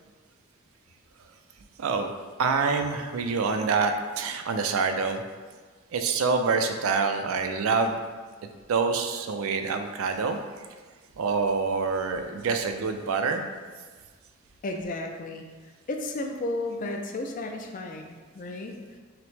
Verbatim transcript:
Oh, I'm with you on that on the sourdough. It's so versatile. I love it toast with avocado or just a good butter. Exactly. It's simple but so satisfying, right?